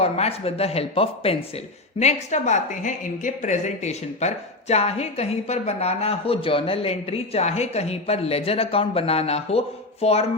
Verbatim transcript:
Formats with the help of pencil. Next अब आते हैं इनके प्रेजेंटेशन पर। चाहे कहीं पर बनाना हो जर्नल एंट्री, चाहे कहीं पर लेजर अकाउंट बनाना हो, फॉर्मेट